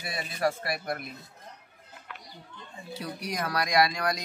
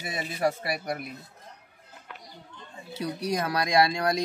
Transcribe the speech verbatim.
जल्दी सब्सक्राइब कर लीजिए, क्योंकि हमारे आने वाली